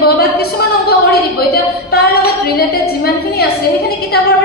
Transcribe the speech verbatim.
বাট কিছুমান অংক কৰি দিব। এতিয়া তাৰ লগত ৰিলেটেড যিমানখিনি আছে সেইখিনি কিতাপৰ